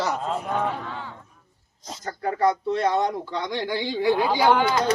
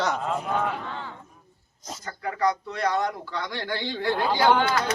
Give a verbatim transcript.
શક્કર કાપ તો આવવાનું કામે નહીં.